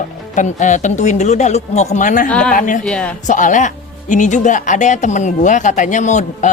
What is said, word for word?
ten, uh, tentuin dulu dah lu mau kemana ah, depannya. Yeah. Soalnya ini juga ada ya temen gue katanya mau uh,